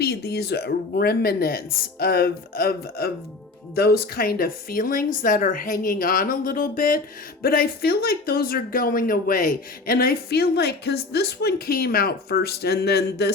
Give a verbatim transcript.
be these remnants of, of, of those kind of feelings that are hanging on a little bit, but I feel like those are going away. And I feel like, because this one came out first and then this